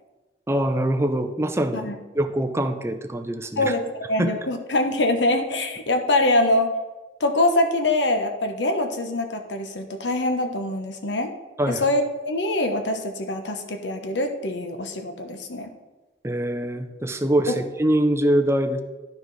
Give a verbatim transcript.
ああ、なるほど。まさにはい。旅行関係って感じですね。そうですね、旅行関係で、やっぱりあの、渡航先でやっぱり言語通じなかったりすると大変だと思うんですね。で、はいはい。そういう時に私たちが助けてあげるっていうお仕事ですね。ええ、すごい責任重大で